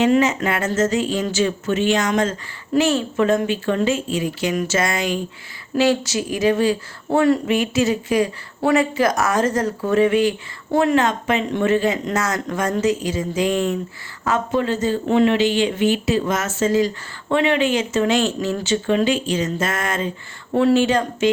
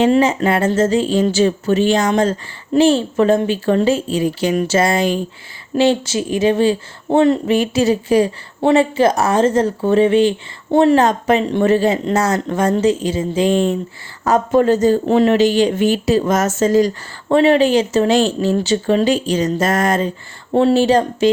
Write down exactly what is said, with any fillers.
என்ன நடந்தது என்று புரியாமல் நீ புலம்பிக் கொண்டு இருக்கின்றாய். நேற்று இரவு உன் வீட்டிற்கு உனக்கு ஆறுதல் கூறவே உன் அப்பன் முருகன் நான் வந்து இருந்தேன். அப்பொழுது உன்னுடைய வீட்டு வாசலில் உன்னுடைய துணை நின்று கொண்டு இருந்தார். உன்னிடம்